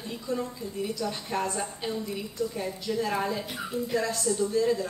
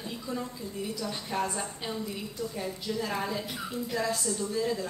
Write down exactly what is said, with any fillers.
Dicono che il diritto alla casa è un diritto che è generale interesse e dovere della